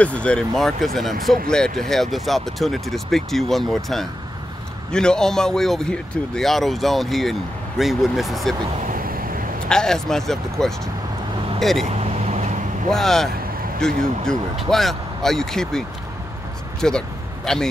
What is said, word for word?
This is Eddie Marcus, and I'm so glad to have this opportunity to speak to you one more time. You know, on my way over here to the AutoZone here in Greenwood, Mississippi, I asked myself the question, Eddie, why do you do it? Why are you keeping to the, I mean,